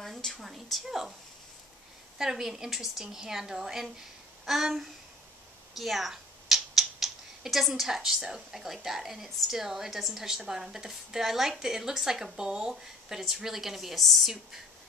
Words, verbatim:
one twenty-two. That would be an interesting handle. And, um, yeah. It doesn't touch, so I go like that, and it's still, it doesn't touch the bottom. But the, the I like that it looks like a bowl, but it's really going to be a soup